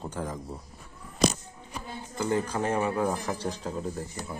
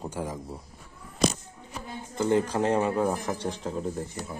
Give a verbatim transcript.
কোথায় রাখবো, তাহলে এখানেই আমাকে রাখার চেষ্টা করে দেখি। হয়